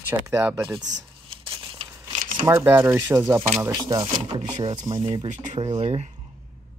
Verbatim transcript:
check that, but it's Smart Battery shows up on other stuff. I'm pretty sure that's my neighbor's trailer.